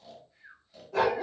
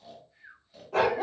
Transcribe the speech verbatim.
(no speech)